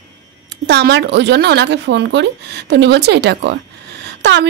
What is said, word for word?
তো আমার ওই জন্য ওনাকে ফোন করি, তো উনি বলছে এটা কর। তো আমি